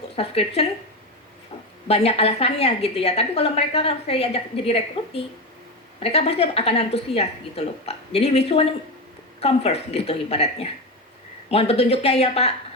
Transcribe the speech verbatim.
subscription banyak alasannya gitu ya. Tapi kalau mereka saya ajak jadi rekruti, mereka pasti akan antusias gitu loh Pak. Jadi which one come first gitu ibaratnya. Mohon petunjuknya ya Pak.